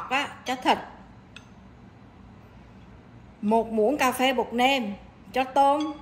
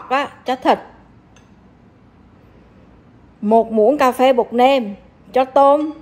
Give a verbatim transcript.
á, cho thịt, một muỗng cà phê bột nêm cho tôm,